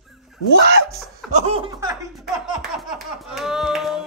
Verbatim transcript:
What? Oh my god! Oh.